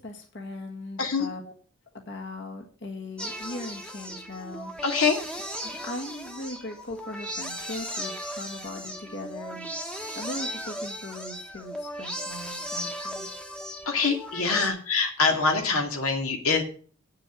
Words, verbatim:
best friend Uh-huh. of about a year and change now. Okay. I'm really grateful for her friendship. We've kind of bonded together, and I'm really just looking for ways to express my gratitude. Okay. Yeah. A lot of times when you it